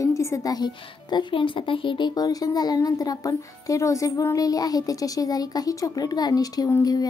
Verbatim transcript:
दिसत आहे। तर फ्रेंड्स आता हे डेकोरेशन झाल्यानंतर आपण ते रोजेट बनवलेले आहे त्याच्या शेजारी काही चॉकलेट गार्निश ठेवून घेऊया।